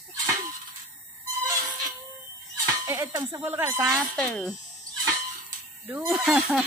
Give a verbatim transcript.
Eh, itong sepuluh kali satu, dua.